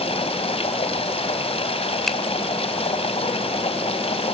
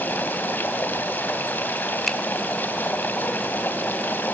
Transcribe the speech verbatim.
(no speech)